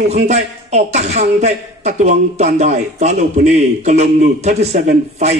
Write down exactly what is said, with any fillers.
khung tai o ka khang tai ka tuang tan dai ta lo puni kalom nu thirty-seven five